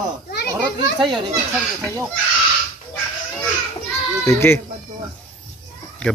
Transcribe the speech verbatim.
Orot gid sayo, di sayo sayo. Sige.